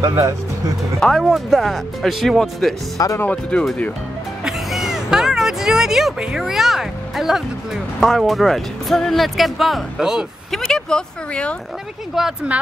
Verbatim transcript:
The best. I want that, and she wants this. I don't know what to do with you. I don't know what to do with you, but here we are. I love the blue. I want red. So then let's get both. Both. Can we get both for real? Yeah. And then we can go out to Mount